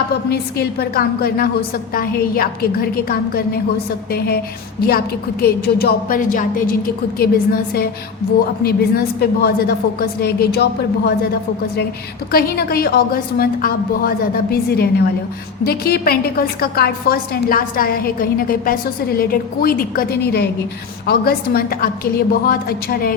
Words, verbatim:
आप अपने स्किल पर काम करना हो सकता है, या आपके घर के काम करने हो सकते हैं, या आपके खुद के जो जॉब पर जाते हैं जिनके खुद के बिज़नेस है वो अपने बिज़नेस पे बहुत ज़्यादा फोकस रहेंगे, जॉब पर बहुत ज़्यादा फोकस रहेंगे। तो कहीं ना कहीं अगस्त मंथ आप बहुत ज़्यादा बिजी रहने वाले हो। देखिए पेंटिकल्स का कार्ड फर्स्ट एंड लास्ट आया है, कहीं ना कहीं पैसों से रिलेटेड कोई दिक्कत ही नहीं रहेगी। अगस्त मंथ आपके लिए बहुत अच्छा रहेगा।